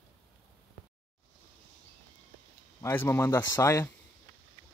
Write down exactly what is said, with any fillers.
Mais uma manda-saia.